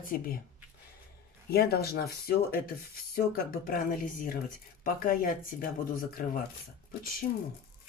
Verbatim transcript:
тебе. Я должна все это, все как бы проанализировать, пока я от тебя буду закрываться. Почему?